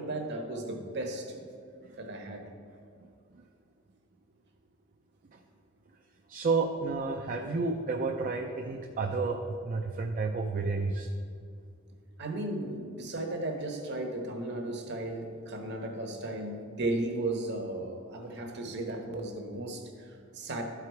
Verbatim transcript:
That that was the best that I had. So, uh, have you ever tried any other uh, different type of biryanis? I mean, beside that, I've just tried the Tamil Nadu style, Karnataka style. Delhi was, uh, I would have to say, that was the most sat